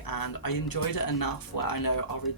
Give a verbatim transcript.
and I enjoyed it enough where I know I'll